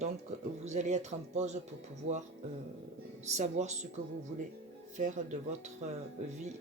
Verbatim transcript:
Donc vous allez être en pause pour pouvoir euh, savoir ce que vous voulez faire de votre euh, vie